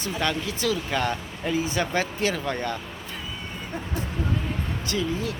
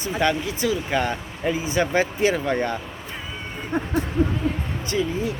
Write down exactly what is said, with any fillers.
Sułtanki córka, Elizabeth pierwsza, czyli